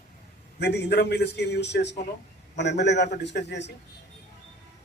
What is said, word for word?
maybe Indiramma ఇల్లు scheme use చేసుకున్నాం మన ఎమ్మెల్యే గారితో డిస్కస్ చేసి